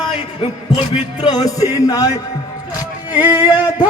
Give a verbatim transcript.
পবিত্র সিনায়